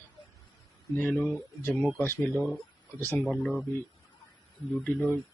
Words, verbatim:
నేను జమ్మూ కాశ్మీర్లో పాకిస్తాన్ బార్డర్లో డ్యూటీలో